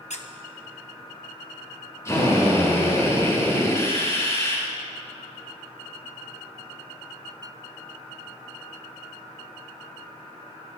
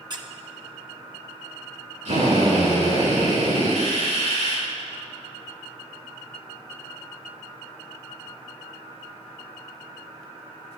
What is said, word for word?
(no speech)